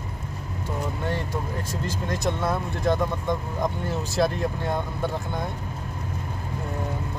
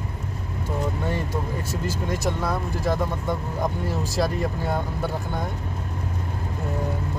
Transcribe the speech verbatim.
तो नहीं तो एक सौ बीस पे नहीं चलना है मुझे, ज़्यादा मतलब अपनी होशियारी अपने अंदर रखना है।